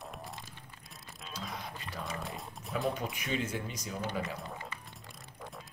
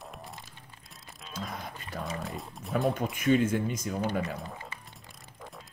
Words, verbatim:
Oh, putain, vraiment pour tuer les ennemis, c'est vraiment de la merde.